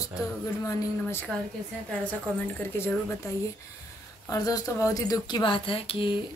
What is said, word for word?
दोस्तों good morning, नमस्कार, कैसे हैं? प्यारा सा कमेंट करके ज़रूर बताइए। और दोस्तों बहुत ही दुख की बात है कि